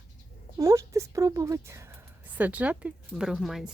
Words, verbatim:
можете спробувати саджати брогманські.